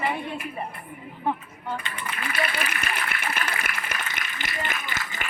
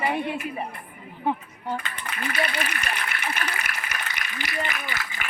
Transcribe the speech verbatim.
গেছিলাম